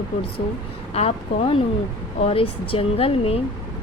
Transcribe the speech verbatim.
पुरुषों, आप कौन हो और इस जंगल में